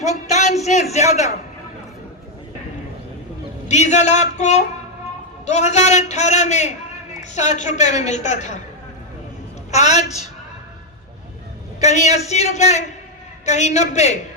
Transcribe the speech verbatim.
भुगतान से ज्यादा डीजल आपको दो हज़ार अठारह में साठ रुपए में मिलता था, आज कहीं अस्सी रुपए, कहीं नब्बे।